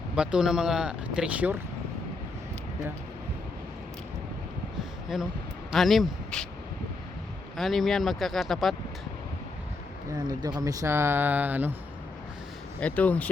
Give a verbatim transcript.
bato ng mga treasure. Yan. Yan o. Anim. Anim yan magkakatapat. Yan, dito kami sa ano. Ito